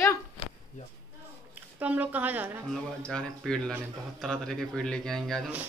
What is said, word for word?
या? तो हम लोग कहाँ जा रहे हैं? हम लोग जा रहे हैं पेड़ लाने। बहुत तरह तरह के पेड़ लेके आएंगे आज हम।